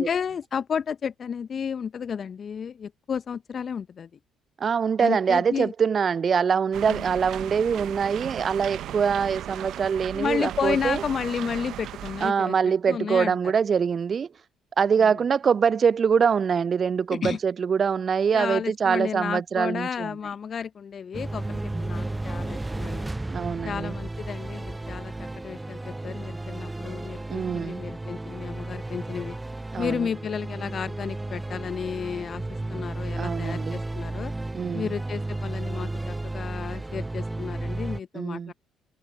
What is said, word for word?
అంటే సపోటా చెట్టనేది ఉంటది గదండీ! ఎక్కువ సంవత్సరాలే ఉంటదది. ఆ! ఉంటదండి. అదే అయితేది చెప్తున్నా అండి. అలా ఉండవి అలా ఉండేవి ఉన్నాయి. అలా ఎక్కువ సంవత్సరాలు లేనివి మళ్ళీ ఆహ్, పోతే పోయినాక మళ్ళీ మళ్ళీ ఆ! పెట్టుకున్నయి చె మళ్ళీ చెట్లు పెట్టుకోవడం ఉన్నాయంటారు. గూడా జరిగింది. అది హ్మ్. గాకుండా కొబ్బరి చెట్లు గూడా ఉన్నాయండి. రెండు కొబ్బరి చెట్లు గూడా ఉన్నాయి. చాలా అవైతే చాలా ఇష్టమండి. నాకు సంవత్సరాల కూడా నుంచి మా ఉన్నాయి. అమ్మగారికుండేవి కొబ్బరి చెట్లు నాకు చాలా ఇష్టమండి. చాలా అవునండి. మంచిదండి. మీరు చాలా చక్కటి విషయాలు చెప్పారు. మీరు చిన్నప్పుడు మీరు చూసినవి, హ్మ్. మీరు పెంచినవి, మీ అమ్మగారు పెంచినవి, మీరు మీ అవును. పిల్లలకి ఎలాగ ఆర్గానిక్ పెట్టాలని ఆశిస్తున్నారో, ఎలా తయారు అవునండి. చేస్తున్నారో, హ్మ్. మీరు చేసే పనులన్నీ మాతో చక్కగా షేర్ చేసుకున్నారండి. మీతో హ్మ్. మాట్లా